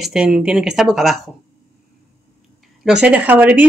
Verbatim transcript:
estén, tienen que estar boca abajo. Los he dejado hervir